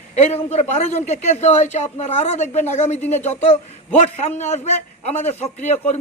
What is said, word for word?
এইরকম করে বারো জনকে কেস দেওয়া হয়েছে। আপনারা আরও দেখবেন আগামী দিনে যত ভোট সামনে আসবে আমাদের সক্রিয় কর্মী